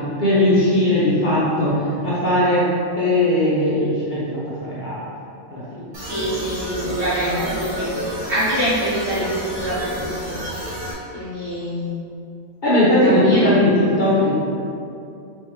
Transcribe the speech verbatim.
per riuscire di fatto a fare bene il ci metti la testa alle carte, alla fine. Sì, sì, sì, sicuramente, perché anche i tempi recenti sono cambiati molto, quindi Eh, ma infatti con gli eventi TikTok